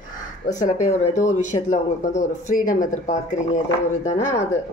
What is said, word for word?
சில பேர் ஒரு ஏதோ ஒரு விஷயத்தில் உங்களுக்கு வந்து ஒரு ஃப்ரீடம் எதிர்பார்க்குறீங்க, ஏதோ ஒரு இதுனா அது